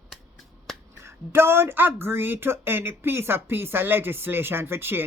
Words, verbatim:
Don't agree to any piece of piece of legislation for change